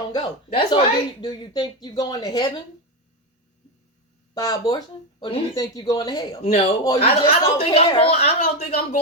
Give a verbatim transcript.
don't go. That's so right. do you, do you think you're going to heaven by abortion, or do mm. you think you're going to hell? No, or you I, just I don't, don't think care? I'm going. I don't think I'm going.